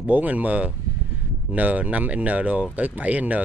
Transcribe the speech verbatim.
bốn M, N năm N đồ tới bảy N